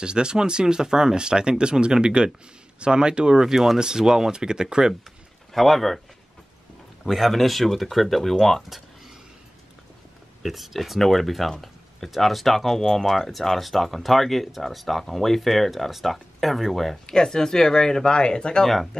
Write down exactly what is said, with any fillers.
This one seems the firmest. I think this one's going to be good. So I might do a review on this as well once we get the crib. However, we have an issue with the crib that we want. It's it's nowhere to be found. It's out of stock on Walmart. It's out of stock on Target. It's out of stock on Wayfair. It's out of stock everywhere. Yeah, since we were ready to buy it. It's like, oh, yeah.